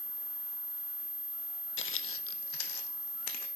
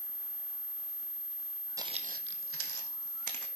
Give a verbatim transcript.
(no speech)